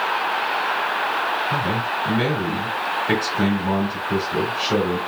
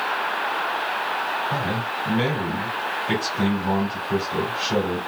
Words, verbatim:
"Hi, Mary," exclaimed Monte Cristo, shuddering.